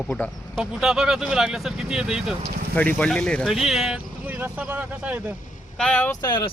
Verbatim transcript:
फुटा फुटा बघा तुम्ही लागले सर किती येतं इथं खडी पडलेली आहे खडी आहे तुम्ही रस्ता बघा कसा येतं काय अवस्था आहे